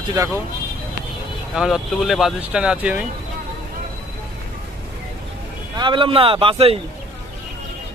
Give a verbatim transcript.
দেখো এখন দত্তপুলে বাস স্ট্যান্ডে আছি আমি, না পেলাম না বাসেই।